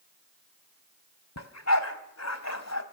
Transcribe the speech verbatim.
(no speech)